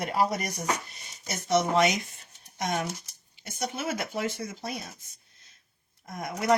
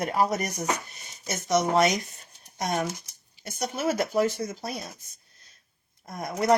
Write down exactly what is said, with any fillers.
But all it is is, is the life, um, it's the fluid that flows through the plants. Uh, we like